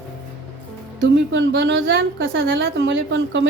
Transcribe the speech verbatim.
तुम्ही पण बनव जा, कसा झाला तर मला पण कमेंट